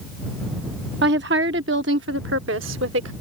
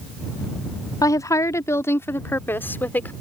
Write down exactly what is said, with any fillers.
I have hired a building for the purpose with a